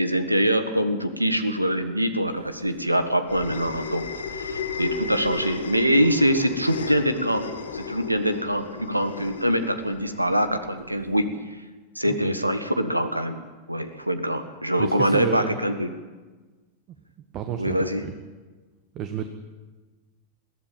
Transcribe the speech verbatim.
Les intérieurs, comme Djokic ou Joel Embiid, on a la capacité de tirer à trois points maintenant. Donc, et tout a changé. Mais c'est toujours bien d'être grand. C'est toujours bien d'être grand, plus grand que un mètre quatre-vingt-dix par là, quatre-vingt-quinze. Oui, c'est intéressant. Il faut être grand quand même. Ouais, il faut être grand. Je recommanderais pas à quelqu'un de. Pardon, je t'ai interrompu. Je me.